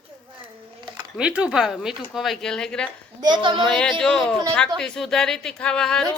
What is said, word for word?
મીઠું ભાવે મીઠું ખવાય ગયેલ હે ગરા તો મેં જો ખાકટી સુધારી હતી ખાવા હારું